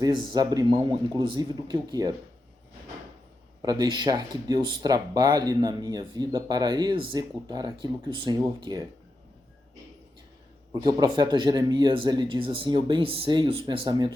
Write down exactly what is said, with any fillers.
vezes abrir mão, inclusive, do que eu quero, para deixar que Deus trabalhe na minha vida para executar aquilo que o Senhor quer. Porque o profeta Jeremias, ele diz assim: eu bem sei os pensamentos